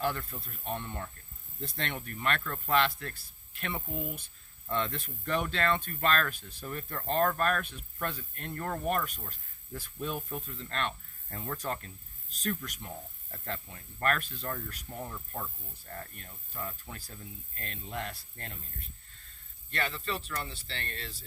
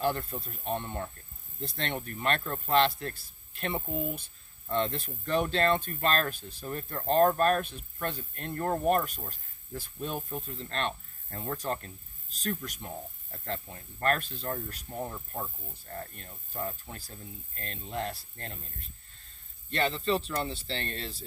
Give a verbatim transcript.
other filters on the market. This thing will do microplastics, chemicals. Uh, this will go down to viruses. So if there are viruses present in your water source, this will filter them out. And we're talking super small at that point. Viruses are your smaller particles at, you know, twenty-seven and less nanometers. Yeah, the filter on this thing is